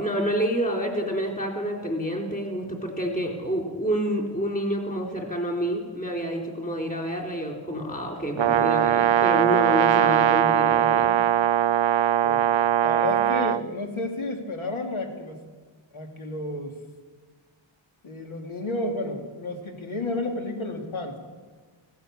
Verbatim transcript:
No, no he leído, a ver, yo también estaba con el pendiente, justo porque el que, un, un niño como cercano a mí me había dicho como de ir a verla y yo como, ah, ok, vamos a ir a verla, pero no, no sé. La verdad es que no sé si esperaban a que los, a que los, eh, los niños, bueno, los que querían ir a ver la película, los fans,